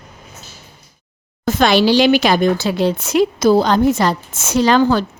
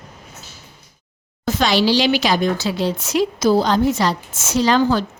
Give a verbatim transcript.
Finally আমি ক্যাবে উঠে গেছি। তো আমি যাচ্ছিলাম